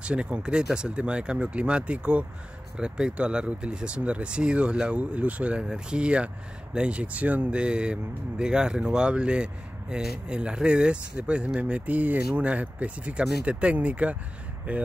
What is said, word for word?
Acciones concretas, el tema de cambio climático, respecto a la reutilización de residuos, la, el uso de la energía, la inyección de, de gas renovable eh, en las redes. Después me metí en una específicamente técnica,